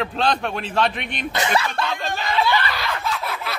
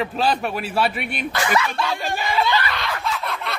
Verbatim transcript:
plus, but when he's not drinking, it's one thousand.